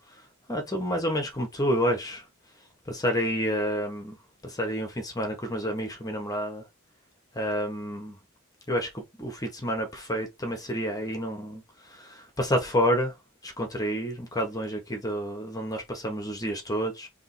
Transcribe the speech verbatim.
Ah, estou mais ou menos como tu, eu acho. Passar aí, ahm, passar aí um fim de semana com os meus amigos, com a minha namorada. Ahm, eu acho que o, o fim de semana perfeito também seria aí num, passar de fora, descontrair, um bocado longe aqui do, de onde nós passamos os dias todos.